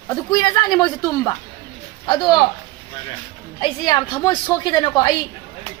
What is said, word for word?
ꯑꯗꯨ ꯀꯨꯏꯔꯖꯥꯠꯅꯤ ꯃꯣꯏꯁꯦ ꯇꯨꯝꯕ ꯑꯗꯣ ꯑꯩꯁꯦ ꯌꯥꯝ ꯊꯃꯣꯏ ꯁꯣꯛꯈꯤꯗꯅꯀꯣ ꯑꯩ